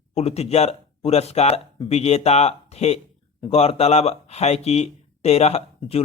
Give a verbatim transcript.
Pulitzer पुरस्कार विजेता थे। गौरतलब है कि तेरह जुलाई